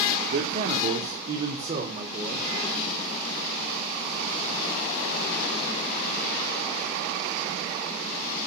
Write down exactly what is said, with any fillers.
They're cannibals, even so, my boy.